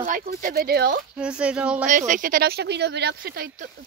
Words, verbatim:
Lajkujte video. Jestli to lajkujte. Jestli chcete další takovýto videa,